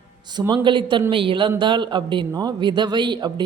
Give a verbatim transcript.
சுமங்கலித்தன்மை இழந்தாள் அப்படின்னும் விதவை அப்படி